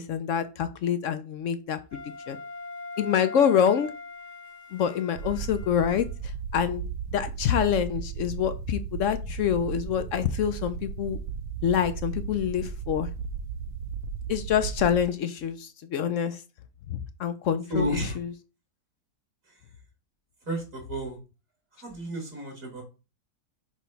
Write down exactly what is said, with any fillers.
and that, calculate and you make that prediction. It might go wrong, but it might also go right. And that challenge is what people, that thrill is what I feel some people like, some people live for. It's just challenge issues, to be honest, and control So, issues. first of all, how do you know so much about